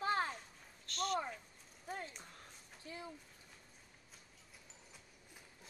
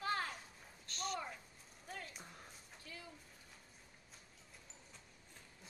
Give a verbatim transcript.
Five, four, three, two.